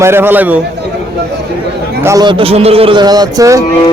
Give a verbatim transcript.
বাইরে ফেলাইবো। কালো একটা সুন্দর গরু দেখা যাচ্ছে।